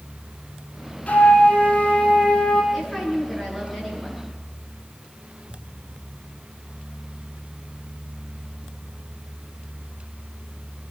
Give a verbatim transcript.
I knew that I loved anyone.